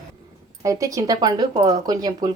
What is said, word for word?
అయితే చింతపండు కొంచెం పులుపు